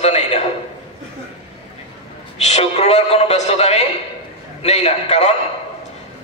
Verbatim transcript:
নেই না, শুক্রবার কোনো ব্যস্ততা আমি নেই না, কারণ